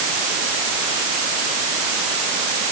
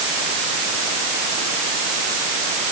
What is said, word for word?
(no speech)